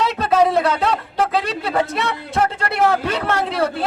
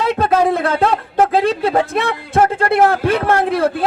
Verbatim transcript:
पे गाड़ी लगा दो तो गरीब की बच्चियां छोटी छोटी वहाँ भीख मांग रही होती है।